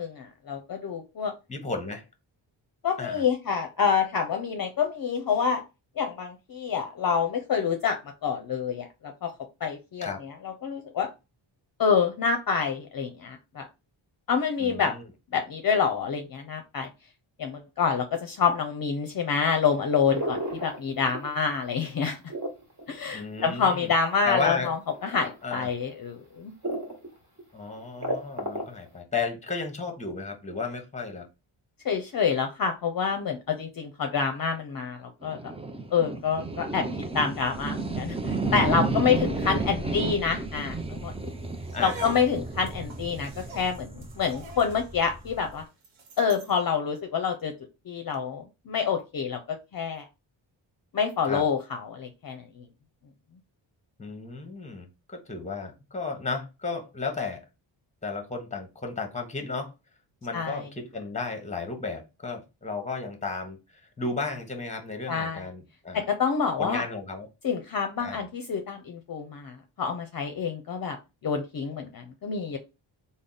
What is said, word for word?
หนึ่งอะ เราก็ดูพวก มีผลไหม? ก็อมีา ค่ะ เอ่อ ถามว่ามีไหม ก็มี เพราะว่าอย่างบางที่อะเราไม่เคยรู้จักมาก่อนเลยอะ แล้วพอเขาไปเที่ยว ครับ เงี้ย เราก็รู้สึกว่า เออ น่าไป อะไรอย่างเงี้ย แบบ อ้าว มันอืมีแบบ ม แบบนี้ด้วยเหรอ อะไรอย่างเงี้ย น่าไป อย่างเมื่อก่อนเราก็จะชอบน้องมิ้นท์ ใช่ไหม Home Alone ก่อนที่แบบมี drama อะไร อย่างเงี้ย อืแต่พอม มี drama แลแต่ว้่า วน้องเขาก็หายเออ ไป เออ อ๋อ น้องก็หายไป แต่ก็ยังชอบอยู่ไหมครับ หรือว่าไม่ค่อยแล้ว? เฉย ๆ แล้วค่ะ เพราะว่าเหมือนเอาจริง ๆ พอ drama มันมา เราก็แบบ เออ ก็ ก็แอบคิดตาม drama เหมือนกัน แต่เราก็ไม่ถึงขั้น Anti นะ อา ต้องบอกอย่างงี้ อเราก็ไม่า ถึงขั้น Anti นะ ก็แค่เหมือน เหมือนคนเมื่อกี้ที่แบบว่า เออ พอเรารู้สึกว่า เราเจอจุดที่เราไม่โอเค เราก็แค่ไม่ฟอลครโลับ ว์เขา อะไรแค่นั้นเอง อือฮึ อืม ก็ถือว่า ก็นะ ก็แล้วแต่ แต่ละคนต่าง คนต่างความคิดเนาะ ใมชันก็คิ่ ดกันได้หลายรูปแบบ ก็ เราก็ยังตามดูบ้างใช่ไหมครับ? ในเรื่ใชองข่ องการ อ่า แต่ก็ต้องบอกว่า ผลงานของเขา สินค้าบอา งอันที่ซื้อตาม Influ มา พอเอามาใช้เองก็แบบโยนทิ้งเหมือนกัน ก็มี